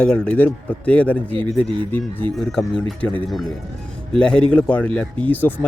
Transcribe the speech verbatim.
ഇതൊരു പ്രത്യേകതരം ജീവിത രീതിയും ഒരു കമ്മ്യൂണിറ്റിയാണ് ഇതിനുള്ളിൽ. ലഹരികൾ പാടില്ല, പീസ് ഓഫ്